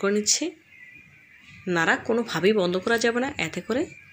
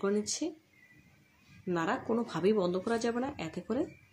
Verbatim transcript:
করে নিচ্ছি। নাড়া কোনোভাবেই বন্ধ করা যাবে না, এতে করে